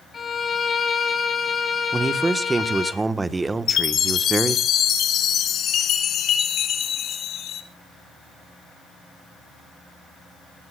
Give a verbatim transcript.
When he first came to his home by the elm tree, he was very...